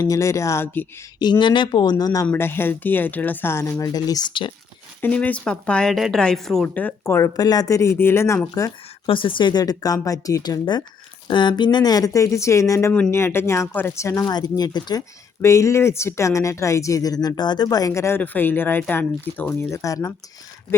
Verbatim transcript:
മഞ്ഞൾ, രാഗി, ഇങ്ങനെ പോകുന്നു നമ്മുടെ ഹെൽത്തി ആയിട്ടുള്ള സാധനങ്ങളുടെ ലിസ്റ്റ്. എനിവേസ് പപ്പായയുടെ ഡ്രൈ ഫ്രൂട്ട് കുഴപ്പമില്ലാത്ത രീതിയിൽ നമുക്ക് പ്രോസസ്സ് ചെയ്തെടുക്കാൻ പറ്റിയിട്ടുണ്ട്. പിന്നെ നേരത്തെ ഇത് ചെയ്യുന്നതിൻ്റെ മുന്നേ ആയിട്ട് ഞാൻ കുറച്ചെണ്ണം അരിഞ്ഞിട്ടിട്ട് വെയിലിൽ വെച്ചിട്ട് അങ്ങനെ ട്രൈ ചെയ്തിരുന്നു കേട്ടോ. അത് ഭയങ്കര ഒരു ഫെയിലിയറായിട്ടാണ് എനിക്ക് തോന്നിയത്. കാരണം